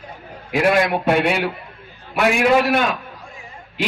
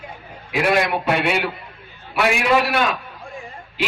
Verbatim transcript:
ఇరవై ముప్పై వేలు మరి ఈ రోజున